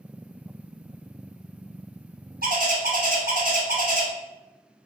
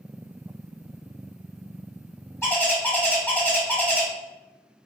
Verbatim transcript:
(no speech)